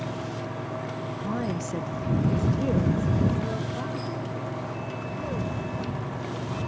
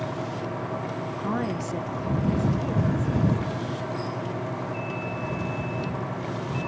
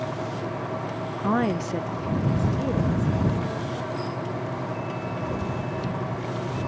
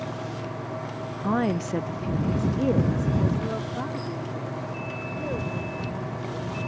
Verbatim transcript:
I'm certifically mysterious because you're a cat.